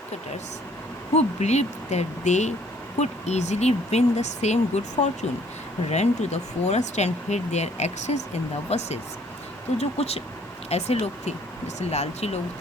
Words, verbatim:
marketers who believed that they could easily win the same good fortune ran to the forest and hid their axes in the bushes. तो जो कुछ ऐसे लोग थे जैसे लालची लोग